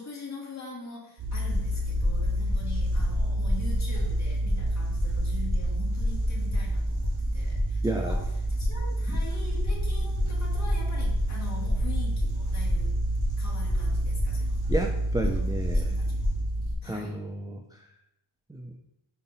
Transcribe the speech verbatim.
食事の不安もあるんですけど、でも本当にあのもう YouTube で見た感じだと重慶本当に行ってみたいなと思ってて、いやちなみに北京とかとはやっぱりあのもう雰囲気もだいぶ変わる感じですか？やっぱりね、あの